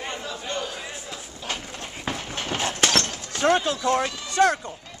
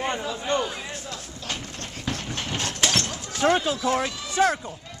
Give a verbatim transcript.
Circle, Corey, circle.